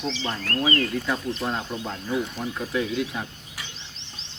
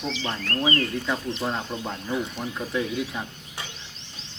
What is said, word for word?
કોઈક બહારનું હોય ને એવી રીતના પૂછવાનું, આપણો બહારનો ઉપમાન કરતો એવી રીતના